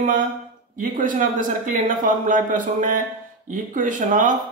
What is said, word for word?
equation of the circle என்ன formula இப்ப சொன்னேன் equation of